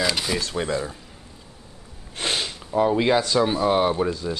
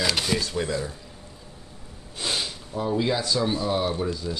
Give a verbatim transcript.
and tastes way better. Oh, we got some, uh, what is this?